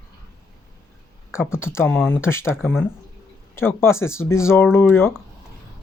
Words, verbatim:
Kapı tutamağını, tuş takımını. Çok basit. Bir zorluğu yok.